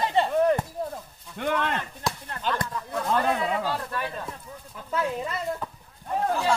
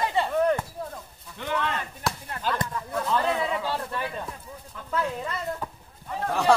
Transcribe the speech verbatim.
Hey!